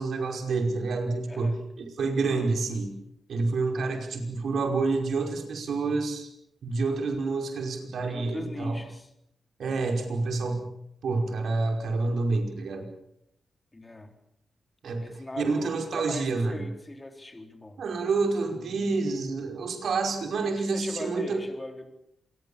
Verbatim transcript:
os negócios dele, tá ligado? Então, tipo, ele foi grande, assim. Ele foi um cara que, tipo, furou a bolha de outras pessoas, de outras músicas escutarem Outros ele e tal. nichos. É, tipo, o pessoal, pô, o cara, o cara mandou bem, tá ligado? Né? É, Esse e é muita Naruto, o que mais nostalgia, você, mano. você já assistiu de bom? Ah, Naruto, One Piece, os clássicos. Mano, é que eu já Você chegou assisti a ver? muita. Chegou a ver?